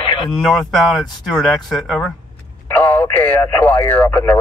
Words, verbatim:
Northbound at Stewart exit, over. Oh, okay, that's why you're up in the